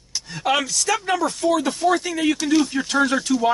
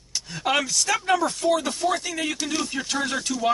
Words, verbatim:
Um, step number four, the fourth thing that you can do if your turns are too wide.